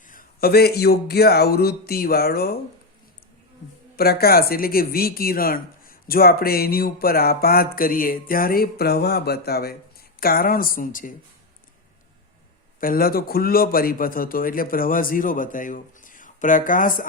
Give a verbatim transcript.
હવે યોગ્ય આવૃત્તિવાળો પ્રકાશ એટલે કે વિકિરણ જો આપણે એની ઉપર આપાત કરીએ ત્યારે પ્રવાહ બતાવે. કારણ શું છે? પહેલા તો ખુલ્લો પરિપથ હતો એટલે પ્રવાહ ઝીરો બતાવ્યો. પ્રકાશ